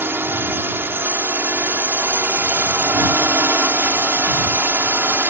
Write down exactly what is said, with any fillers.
(no speech)